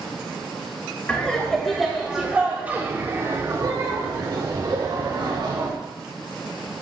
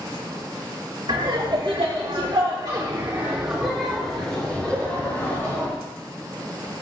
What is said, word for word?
(no speech)